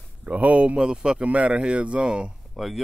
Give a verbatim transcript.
the whole motherfucking matter heads on. Like,